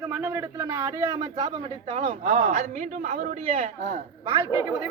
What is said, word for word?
மன்னவரிடத்துல நான் அறியாம சாபம் அடித்தாலும் அது மீண்டும் அவருடைய வாழ்க்கைக்கு உதவி